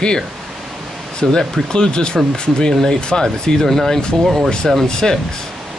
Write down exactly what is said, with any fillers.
here. So that precludes us from, from being an eight five. It's either a nine four or a seven six.